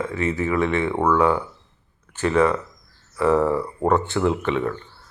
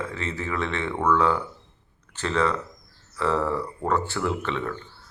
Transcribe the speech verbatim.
രീതികളിൽ ഉള്ള ചില ഉറച്ചു നിൽക്കലുകൾ